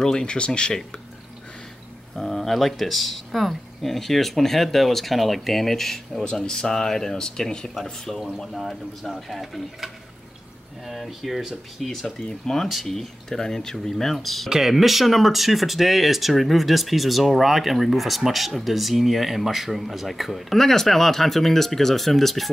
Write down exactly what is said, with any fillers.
Really interesting shape. Uh, I like this. Oh. And here's one head that was kind of like damaged. It was on the side and it was getting hit by the flow and whatnot and was not happy. And here's a piece of the Monty that I need to remount. Okay, mission number two for today is to remove this piece of Zoroark and remove as much of the Xenia and mushroom as I could. I'm not gonna spend a lot of time filming this because I've filmed this before.